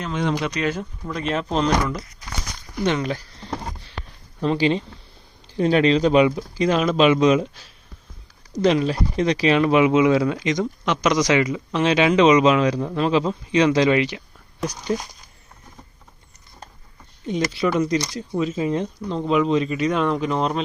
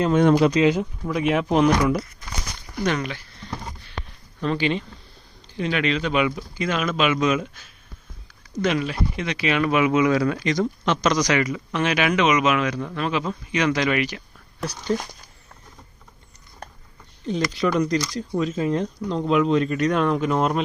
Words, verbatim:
മതി. നമുക്ക് അത്യാവശ്യം ഇവിടെ ഗ്യാപ്പ് വന്നിട്ടുണ്ട്. ഇതാണല്ലേ. നമുക്കിനി ഇതിൻ്റെ അടിയിലത്തെ ബൾബ്, ഇതാണ് ബൾബുകൾ. ഇതാണല്ലേ, ഇതൊക്കെയാണ് ബൾബുകൾ വരുന്നത്. ഇതും അപ്പുറത്തെ സൈഡിൽ അങ്ങനെ രണ്ട് ബൾബാണ് വരുന്നത്. നമുക്കപ്പം ഇതെന്തായാലും അഴിക്കാം. ജസ്റ്റ് ലെഫ്റ്റിലോട്ടൊന്ന് തിരിച്ച് ഊരി കഴിഞ്ഞാൽ നമുക്ക് ബൾബ് ഊരി കിട്ടി. ഇതാണ് നമുക്ക് നോർമൽ